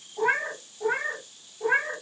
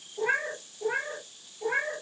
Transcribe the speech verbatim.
(no speech)